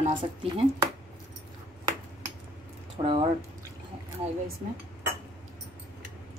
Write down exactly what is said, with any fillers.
बना सकती हैं। थोड़ा और आएगा इसमें।